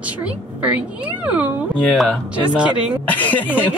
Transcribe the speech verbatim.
Treat for you. Yeah. Just not... kidding.